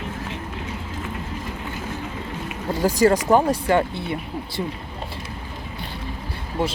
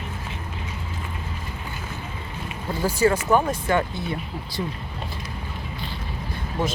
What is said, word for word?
От всі розклалися і цю, боже,